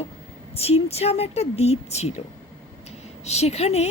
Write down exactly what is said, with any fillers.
ছিমছাম একটা দ্বীপ ছিল। সেখানে